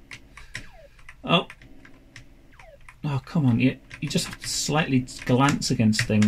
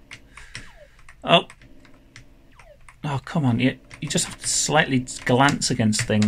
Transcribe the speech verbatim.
Oh. Oh, come on. You, you just have to slightly glance against things.